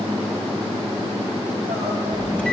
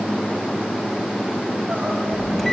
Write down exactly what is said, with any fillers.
(no speech)